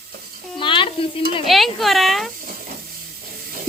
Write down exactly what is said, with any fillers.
ఏం కూర?